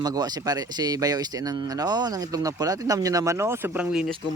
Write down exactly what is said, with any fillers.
Magawa si pare si Bayaw Este ng ano, ng itlog na pula. Tingnan niyo naman oh, sobrang linis ko.